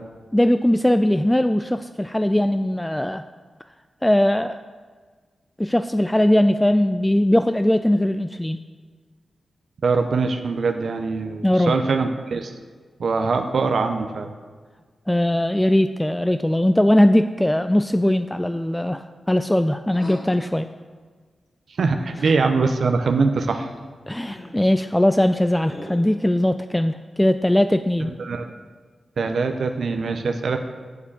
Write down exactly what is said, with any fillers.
ده بيكون بسبب الاهمال، والشخص في الحاله دي يعني آه الشخص في الحاله دي يعني فاهم بياخد ادويه تاني غير الانسولين. لا ربنا يشفيهم بجد يعني. يا رب. السؤال فعلا كويس وهقرا عنه فعلا. آه يا ريت يا ريت والله. وانت وانا هديك نص بوينت على على السؤال ده، انا جاوبت عليه شويه. ليه يا عم؟ بس انا خمنت صح. ماشي خلاص انا مش هزعلك، هديك النقطه كامله كده. تلاتة اتنين. تلاتة اتنين ماشي. اسالك